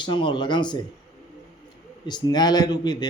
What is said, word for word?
और लगन से इस न्यायालय रूपी देव